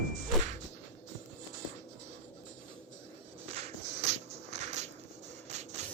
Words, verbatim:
(no speech)